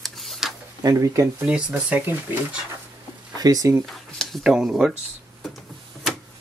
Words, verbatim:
and we can place the second page facing downwards